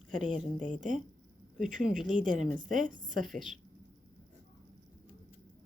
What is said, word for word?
kariyerindeydi. Üçüncü liderimiz de Safir.